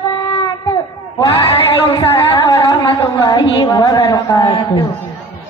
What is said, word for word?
Waalaikumsalam warahmatullahi wabarakatuh.